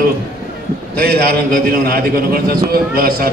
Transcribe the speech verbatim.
तयारी गतिलो आदि गर्नुपर्छ र